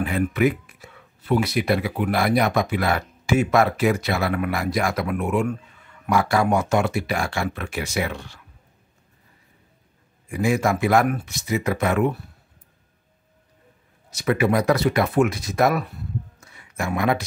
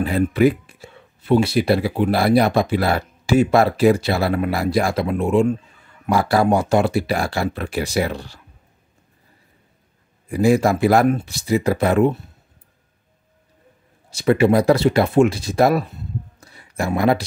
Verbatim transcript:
handbrake. Fungsi dan kegunaannya apabila di parkir jalan menanjak atau menurun, maka motor tidak akan bergeser. Ini tampilan street terbaru. Speedometer sudah full digital, yang mana di